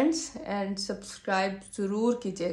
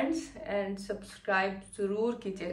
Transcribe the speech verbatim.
And subscribe ज़रूर कीजिएगा।